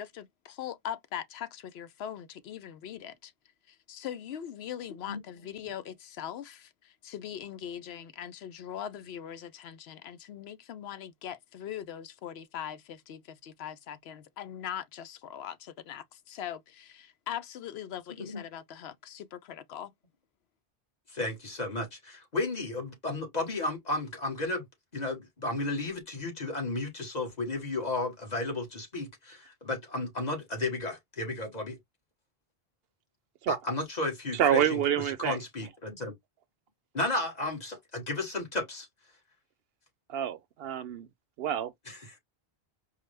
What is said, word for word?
have to pull up that text with your phone to even read it. So you really want the video itself to be engaging and to draw the viewer's attention and to make them want to get through those forty-five, fifty, fifty-five seconds and not just scroll on to the next. So absolutely love what you said about the hook. Super critical. Thank you so much, Wendy. Um, Bobby, I'm I'm I'm gonna you know I'm gonna leave it to you to unmute yourself whenever you are available to speak. But I'm I'm not. Uh, there we go. There we go, Bobby. So, I'm not sure if you, sorry, what, what do you, you can't speak. But um, no, no. Um, uh, give us some tips. Oh, um, well,